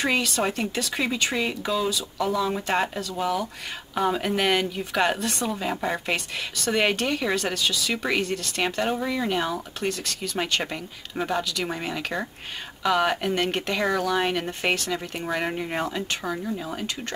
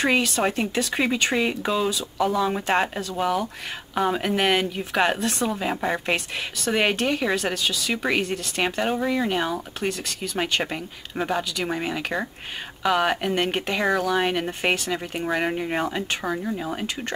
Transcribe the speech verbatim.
tree, so I think this creepy tree goes along with that as well. Um, and then you've got this little vampire face. So the idea here is that it's just super easy to stamp that over your nail. Please excuse my chipping. I'm about to do my manicure. Uh, and then get the hairline and the face and everything right on your nail and turn your nail into drag.